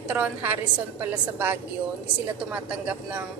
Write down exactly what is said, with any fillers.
Tron Harrison pala sa Baguio, hindi sila tumatanggap ng